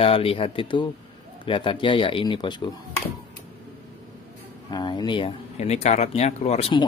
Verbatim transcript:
Saya lihat itu kelihatannya ya ini bosku. Nah ini ya, ini karatnya keluar semua.